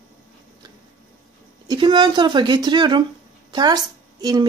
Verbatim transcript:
İpimi ön tarafa getiriyorum. Ters ilmeği